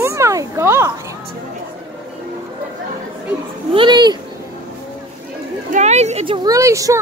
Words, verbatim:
Oh my god! It's really, guys, it's a really short